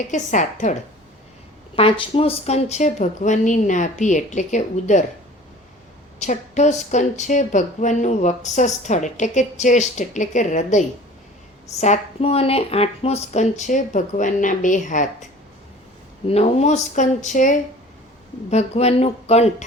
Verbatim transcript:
કે સાથળ. પાંચમો સ્કંદ છે ભગવાનની નાભી એટલે કે ઉદર. છઠ્ઠો સ્કંદ છે ભગવાનનું વક્ષસ્થળ એટલે કે ચેસ્ટ એટલે કે હૃદય. સાતમો અને આઠમો સ્કંદ છે ભગવાનના બે હાથ. નવમો સ્કંદ છે ભગવાનનું કંઠ